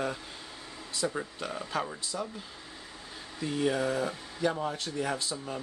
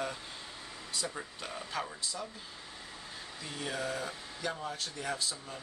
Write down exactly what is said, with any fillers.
a separate uh, powered sub. The uh, Yamaha, actually, they have some um,